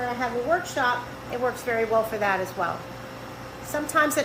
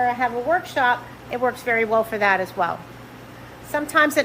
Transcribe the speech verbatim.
I have a workshop, it works very well for that as well. Sometimes it